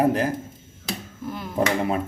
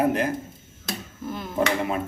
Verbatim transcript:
ಅಲ್ಲೇ ಅವರೆಲ್ಲ ಮಾಡ್ತಾರೆ.